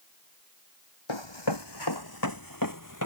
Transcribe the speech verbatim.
(no speech)